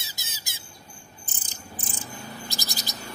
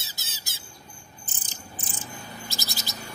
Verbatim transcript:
(no speech)